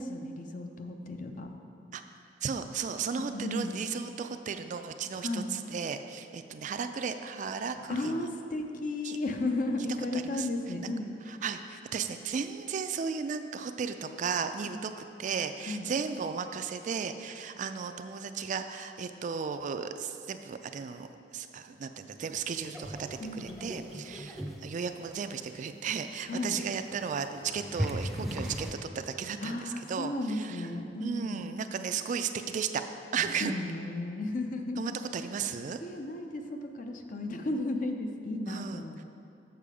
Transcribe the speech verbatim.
ですよね、リゾートホテルが。そうそう、そのホテルのリゾートホテルのうちの一つで、えっとね、ハラクレハラクレ素敵。聞いたことあります。なんか、はい、私ね、全然そういうなんかホテルとかに疎くて、全部お任せで、あの友達がえっと全部あれのなんていうんだ、全部スケジュールとか立ててくれて、予約も全部してくれて、私がやったのはチケットを飛行機のチケット取っただけだったんですけど、うん、なんかね、すごい素敵でした。泊まったことあります？ないです、外からしか見たことないです。いいな。